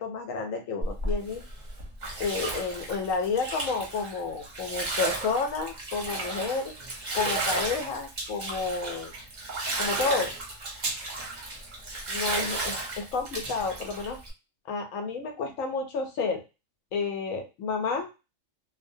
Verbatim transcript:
más grande que uno tiene eh, en, en la vida como, como, como persona, como mujer, como pareja, como, como todo. No, es, es complicado, por lo menos a, a mí me cuesta mucho ser eh, mamá